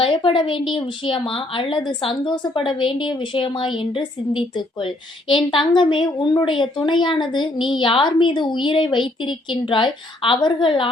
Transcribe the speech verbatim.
பயப்பட வேண்டிய விஷயமா அல்லது சந்தோஷப்பட வேண்டிய விஷயமா என்று சிந்தித்துக்கொள். என் தங்கமே, உன்னுடைய துணையானது நீ யார் மீது உயிரை வைத்திருக்கின்றாய் அவர்கள்